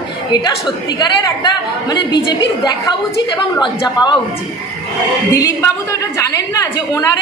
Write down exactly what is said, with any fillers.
এটা সত্যিকারের একটা মানে বিজেপির দেখা উচিত এবং লজ্জা পাওয়া উচিত। দিলীপ বাবু তো এটা জানেন না যে ওনারে